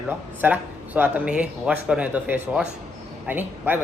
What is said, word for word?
चला सो आता मी हे वॉश करून येतो फेस वॉश आणि बाय बाय.